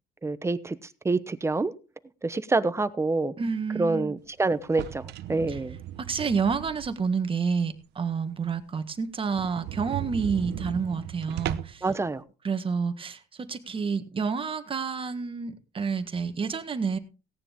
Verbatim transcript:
그 데이트 츠 데이트 겸 또 식사도 하고 그런 음. 시간을 보냈죠. 예. 확실히 영화관에서 보는 게 어 뭐랄까 진짜 경험이 다른 것 같아요. 맞아요. 그래서 솔직히 영화관을 이제 예전에는